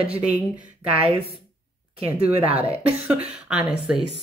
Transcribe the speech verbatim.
budgeting, guys, can't do without it, honestly.